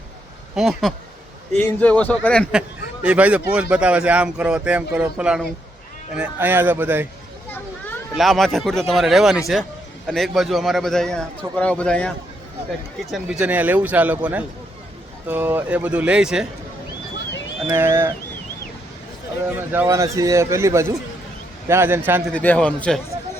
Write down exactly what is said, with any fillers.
હું એ એન્જોય ઓછો કરે ને એ ભાઈ તો પોઝ બતાવે છે, આમ કરો તેમ કરો ફલાણું, અને અહીંયા તો બધા એટલે આ માથાકૂટ તો તમારે રહેવાની છે. અને એક બાજુ અમારા બધા અહીંયા છોકરાઓ બધા અહીંયા કિચન બિચન અહીંયા લેવું છે આ લોકોને, તો એ બધું લે છે. અને હવે અમે જવાના છીએ પહેલી બાજુ, ત્યાં જઈને શાંતિથી બેસવાનું છે.